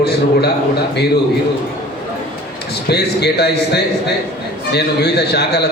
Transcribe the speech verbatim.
కూడా మీరు స్పేస్ కేటాయిస్తే నేను వివిధ శాఖల